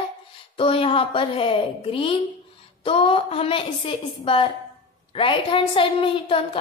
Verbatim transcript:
तो यहाँ पर है ग्रीन, तो हमें इसे इस बार राइट हैंड साइड में ही टर्न